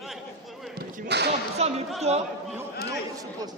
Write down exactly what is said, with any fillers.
Sam, Sam, pour toi.